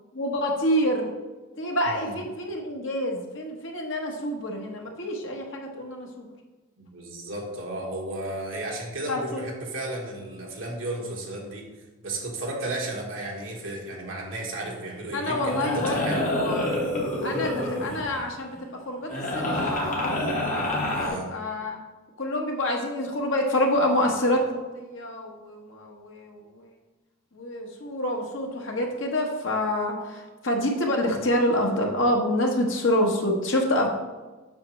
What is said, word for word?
وبطير. ايه بقى، فين فين الانجاز، فين فين ان انا سوبر هنا؟ مفيش اي حاجه تقول ان انا سوبر. بالظبط. اه هو هي عشان كده بقول ففي بحب فعلا الافلام دي والمسلسلات دي. بس كنت اتفرجت عليها عشان ابقى يعني ايه في يعني مع الناس عارف بيعملوا ايه، انا يمكن والله تطلع برضو حلوه. انا انا عشان بتبقى خروجات السينما بتبقى كلهم بيبقوا عايزين يدخلوا بقى يتفرجوا على مؤثرات صوتيه و... و... و... وصوره وصوت وحاجات كده. ف فدي بتبقى الاختيار الافضل. اه بمناسبه الصوره والصوت، شفت